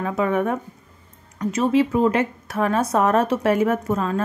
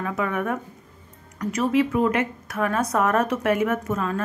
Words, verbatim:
आना पड़ रहा था। जो भी प्रोडक्ट था ना सारा तो पहली बात पुराना